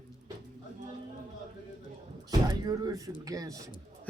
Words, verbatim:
Sen yürürsün, gençsin.